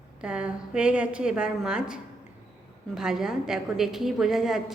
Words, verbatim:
তা হয়ে গেছে এবার মাছ ভাজা। দেখো দেখেই বোঝা যাচ্ছে